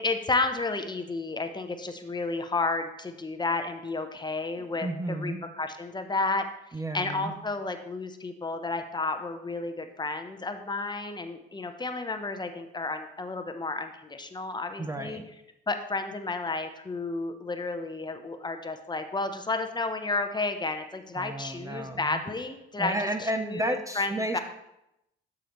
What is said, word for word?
it sounds really easy. I think it's just really hard to do that and be okay with the Mhm. repercussions of that, and Yeah. also, like, lose people that I thought were really good friends of mine, and, you know, family members, I think, are un a little bit more unconditional, obviously, Right. but friends in my life who literally have w are just like, "Well, just let us know when you're okay again." It's like, "Did I Oh, choose no. badly? Did I A just and and choose that's friends ba" nice